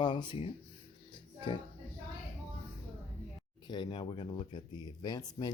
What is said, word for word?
files here. Okay. Okay, now we're going to look at the advanced menu.